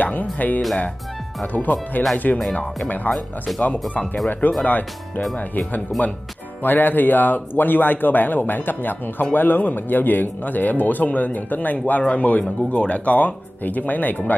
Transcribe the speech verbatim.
dẫn hay là à, thủ thuật hay livestream này nọ, các bạn thấy nó sẽ có một cái phần camera trước ở đây để mà hiện hình của mình. Ngoài ra thì uh, One u i cơ bản là một bản cập nhật không quá lớn về mặt giao diện, nó sẽ bổ sung lên những tính năng của Android mười mà Google đã có, thì chiếc máy này cũng đầy